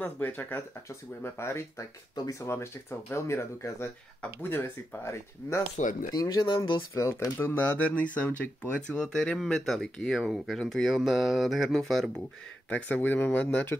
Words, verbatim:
nás bude čakať a čo si budeme páriť, tak to by som vám ešte chcel veľmi rád ukázať a budeme si páriť následne. Tým, že nám dospel tento nádherný soundcheck po ecilotérie Metalliky, ja vám ukážem tu jeho nádhernú farbu, tak sa budeme mať na čo